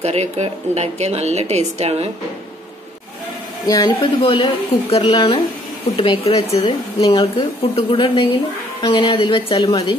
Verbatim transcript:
കറിയൊക്കെ ഉണ്ടാക്കിയ നല്ല ടേസ്റ്റാണ്. ഞാനിപ്പോൾ ഇതുപോലെ കുക്കറിലാണ് പുട്ടുമേക്കർ വെച്ചത്. നിങ്ങൾക്ക് പുട്ടുകൂട ഉണ്ടെങ്കിൽ അങ്ങനെ അതിൽ വെച്ചാലും മതി.